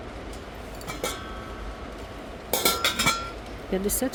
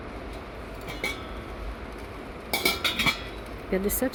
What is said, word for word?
п'ятдесят